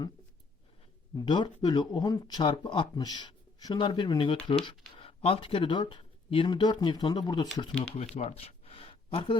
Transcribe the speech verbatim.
dört bölü on çarpı altmış. Şunlar birbirini götürür. altı kere dört yirmi dört Newton da burada sürtünme kuvveti vardır. Arkadaşlar